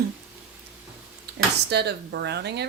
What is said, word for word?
instead of browning it